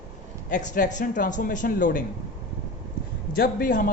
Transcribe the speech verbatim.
extraction transformation loading, जब भी हम